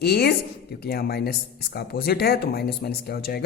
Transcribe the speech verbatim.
is, क्योंकि यहाँ minus इसका अपोजिट है तो माइनस माइनस क्या हो जाएगा